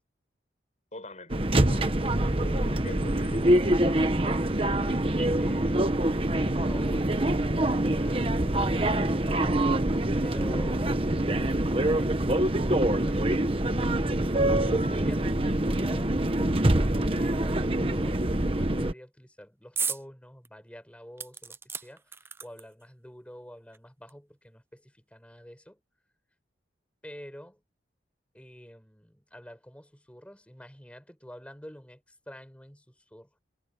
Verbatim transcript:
Totalmente. This is a Manhattan-bound Q local train. The next stop is on seventh Avenue. Stand clear of the closing doors, please. Podría utilizar los tonos, variar la voz o lo que sea, o hablar más duro o hablar más bajo, porque no especifica nada de eso. Pero eh, hablar como susurros, imagínate tú hablándole a un extraño en susurro.